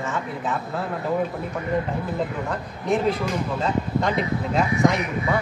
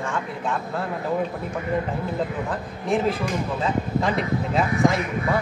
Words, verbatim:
App எனக்கு ஆப்னா நான் download பண்ணி பண்ணுறது டைம் இல்லை ப்ரோனா நியர்பை ஷோரூம் போங்க, கான்டாக்ட் பண்ணுங்கள், சாய் கொடுப்பான்.